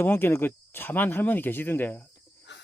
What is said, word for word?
저번께는 그 참한 할머니 계시던데